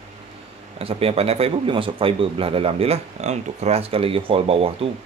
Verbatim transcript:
Siapa yang pandai fiber boleh masuk fiber belah dalam dia lah, ha, untuk keraskan lagi hole bawah tu.